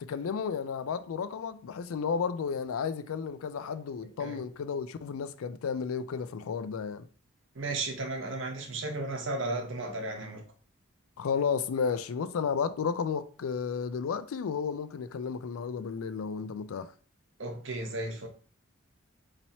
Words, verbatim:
تكلمه يعني، ابعت له رقمك بحيث ان هو برضه يعني عايز يكلم كذا حد ويطمن كده ويشوف الناس كانت بتعمل ايه وكده في الحوار ده يعني. ماشي تمام، انا ما عنديش مشاكل، وانا هساعد على قد ما اقدر يعني يا ماركو. خلاص ماشي، بص انا هبعت له رقمك آه، دلوقتي، وهو ممكن يكلمك النهارده بالليل لو انت متاح. اوكي زي الفل.